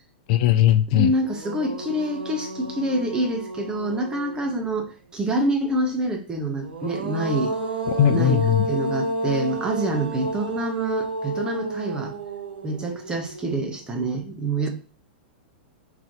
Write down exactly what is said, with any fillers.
うんうんうん。なんかすごい綺麗、景色綺麗でいいですけど、なかなかその気軽に楽しめるっていうのがね、ない、うんうないなっていうのがあって、まあアジアのベトナム、ベトナム、タイはめちゃくちゃ好きでしたね。もうよ